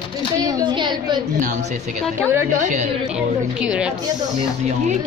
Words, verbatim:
नाम से इसे कहते हैं।